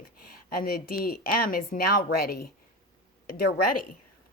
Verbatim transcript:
and the D M is now ready. They're ready.